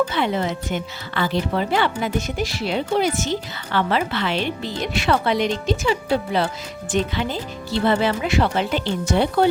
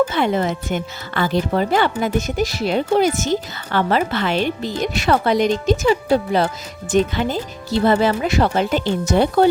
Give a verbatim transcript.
ভালো আছেন। আগের পর্বে আপনাদের সাথে শেয়ার করেছি আমার ভাইয়ের বিয়ের সকালের একটি ছোট্ট ব্লগ, যেখানে কিভাবে আমরা সকালটা এনজয় করলাম।